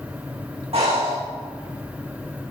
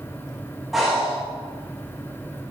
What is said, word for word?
(no speech)